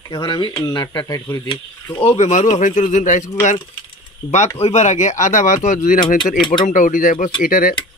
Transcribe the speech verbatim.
এখন আমি নাটটা টাইট করে দিই। তো ও বেমারও আপনার তোর রাইস কুকার বাত ওইবার আগে আদা বাত দুদিন আপনার এই বটমটা উঠে যায়, বস এটারে